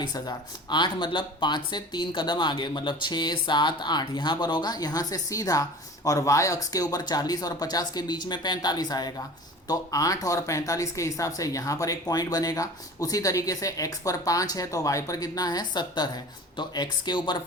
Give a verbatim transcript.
बीस हजार। आठ मतलब पाँच से तीन कदम आगे, मतलब छः सात आठ यहाँ पर होगा, यहाँ से सीधा, और वाई अक्ष के ऊपर चालीस और पचास के बीच में पैंतालीस आएगा। तो आठ और पैंतालीस के हिसाब से यहाँ पर एक पॉइंट बनेगा। उसी तरीके से x पर पाँच है तो y पर कितना है, सत्तर है। तो x के ऊपर